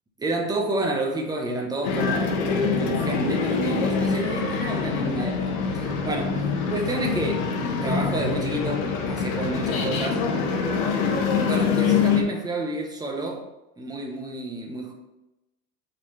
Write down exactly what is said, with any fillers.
Eran todos juegos analógicos y eran todos como, como gente, pero que vos decías, "Eh, no, no, no, no, no". Bueno, cuestión es que trabajo de muy chiquito, pasé por muchas cosas. Bueno, entonces también me fui a vivir solo, muy, muy, muy